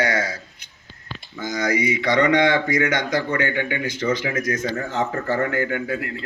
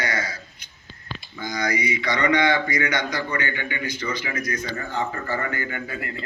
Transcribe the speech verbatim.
ఈ corona period అంతా కూడా ఏంటంటే నేను స్టోర్స్లోనే చేశాను. ఆఫ్టర్ కరోనా ఏంటంటే నేను